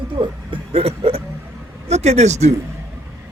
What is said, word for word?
Look at this dude.